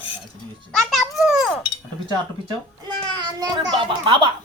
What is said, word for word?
Ketemu. Atau picau, atau picau. Nah, nah, nah. Bapak, bapak.